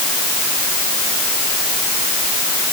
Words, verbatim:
(no speech)